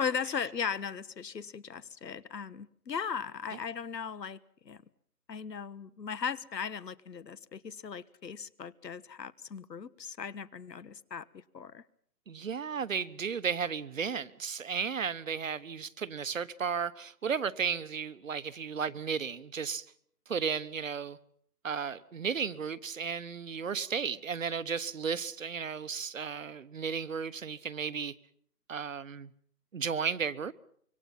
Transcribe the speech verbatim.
Oh, that's what yeah, no, that's what she suggested. Um, yeah, I I don't know, like, um, I know my husband I didn't look into this, but he said, like, Facebook does have some groups. I never noticed that before. Yeah, they do. They have events and they have you just put in the search bar whatever things you like. If you like knitting, just put in, you know, uh, knitting groups in your state, and then it'll just list, you know, s- uh, knitting groups, and you can maybe um, join their group.